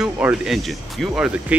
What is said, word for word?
You are the engine. You are the